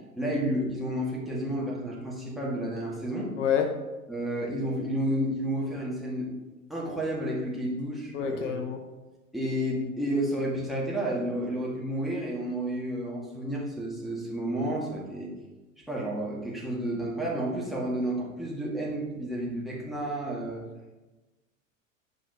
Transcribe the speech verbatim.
Là, ils le ils en ont fait quasiment le personnage principal de la dernière saison. Ouais. Heu, ils ont ils ont ils lui ont offert une scène incroyable avec le cahier de douche, Ouais, heu carrément. et et ça aurait pu s'arrêter là. Elle elle aurait pu mourir et on aurait eu en souvenir ce ce ce moment. Ça aurait été, je sais pas, genre, quelque chose de d'incroyable et en plus, ça redonne encore plus de haine vis-à-vis de Vecna, heu